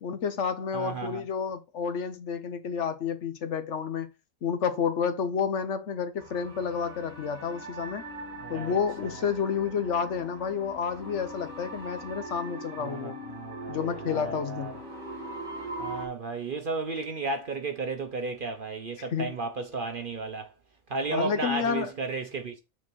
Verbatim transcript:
उनके साथ में, हाँ और हाँ पूरी हाँ। जो ऑडियंस देखने के लिए आती है पीछे बैकग्राउंड में उनका फोटो है, तो वो मैंने अपने घर के फ्रेम पे लगवा के रख लिया था उसी समय। तो वो अच्छा। उससे जुड़ी हुई जो यादें है ना भाई, वो आज भी ऐसा लगता है कि मैच मेरे सामने चल रहा हाँ हुआ जो मैं खेला था उस दिन। हाँ भाई ये सब अभी लेकिन याद करके करे तो करे क्या भाई, ये सब टाइम वापस तो आने नहीं वाला, खाली हम हाँ अपना लेकिन आज यार, वेस्ट कर रहे हैं इसके पीछे।